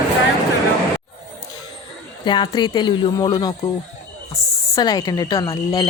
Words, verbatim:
രാത്രിയത്തെ ലുലു മോള് നോക്കൂ, അസലായിട്ടുണ്ട് കേട്ടോ. നല്ല